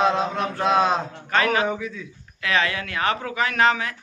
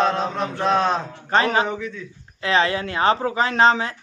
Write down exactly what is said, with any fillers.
राम राम सा काई ना होगी थी ए आया नहीं आप रो काई नाम है